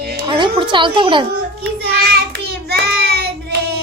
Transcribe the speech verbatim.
அதே பிடிச்சி அழுத்த கூடாது.